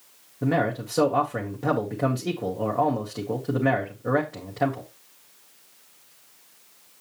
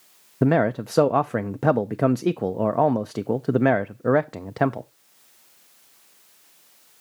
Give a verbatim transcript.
The merit of so offering the pebble becomes equal or almost equal to the merit of erecting a temple.